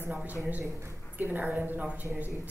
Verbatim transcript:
an opportunity, given Ireland an opportunity